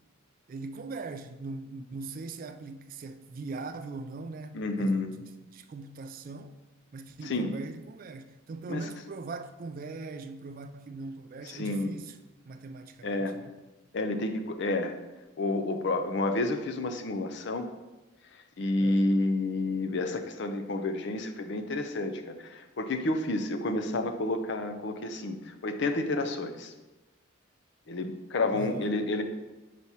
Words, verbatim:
Ele converge. Não, não sei se é, apli- se é viável ou não, né? Por causa de, Uhum. de- de computação, mas que ele converge, ele Sim, converge. Então, pelo mas menos provar que converge, provar que não converge, é sim, difícil matematicamente, né? é, é, ele tem que, é, o, o pró- uma vez eu fiz uma simulação Ah, e essa questão de convergência foi bem interessante, cara. Porque que eu fiz? Eu começava a colocar, coloquei assim, oitenta iterações. Ele cravou um, ele, aham. ele